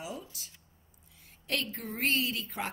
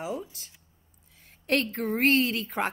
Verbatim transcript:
Out. A greedy crocodile.